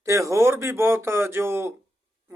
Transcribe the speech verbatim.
ਤੇ ਹੋਰ ਵੀ ਬਹੁਤ ਜੋ